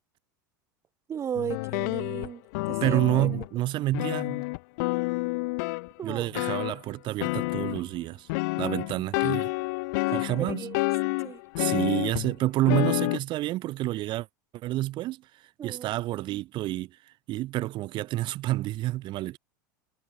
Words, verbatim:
Ay, qué lindo. Te pero sigo no, no se metía. Yo le Oh, dejaba la puerta abierta todos los días, la ventana que, y qué jamás. triste. Sí, ya sé, pero por lo menos sé que está bien porque lo llegué a ver después y estaba Oh, gordito y, y pero como que ya tenía su pandilla de malhechores.